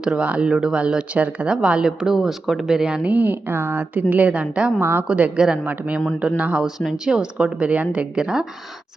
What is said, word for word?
అల్లుడు వాళ్ళు వచ్చారు కదా, వాళ్ళు ఎప్పుడు హోస్కోట్ బిర్యానీ తినలేదంట. మాకు దగ్గర అనమాట, మేము ఉంటున్న హౌస్ నుంచి హోస్కోట్ బిర్యానీ దగ్గర.